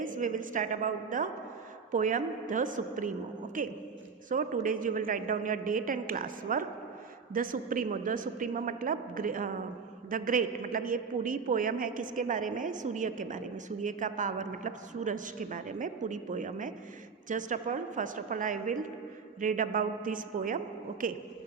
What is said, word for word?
we will start about the poem The Supremo. Okay, so today you will write down your date and class work. The Supremo, the Supremo मतलब the great, मतलब ये पूरी poem है किसके बारे में? सूर्य के बारे में. सूर्य का पावर मतलब सूरज के बारे में पूरी पोयम है. Just of all first of all I will read about this poem. Okay,